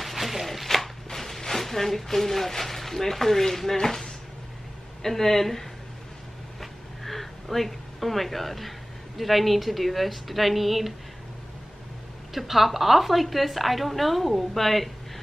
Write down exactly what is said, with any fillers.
Okay. Time to clean up my parade mess. And then, like, oh my god. Did I need to do this? Did I need to pop off like this? I don't know, but